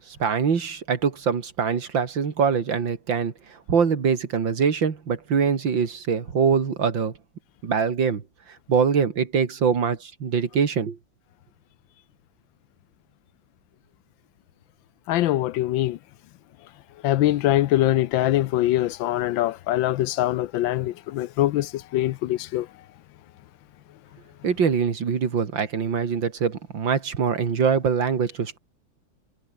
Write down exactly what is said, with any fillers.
Spanish, I took some Spanish classes in college and I can hold a basic conversation, but fluency is a whole other ball game. Ball game. It takes so much dedication. I know what you mean. I've been trying to learn Italian for years, on and off. I love the sound of the language, but my progress is painfully slow. It really is beautiful. I can imagine that's a much more enjoyable language to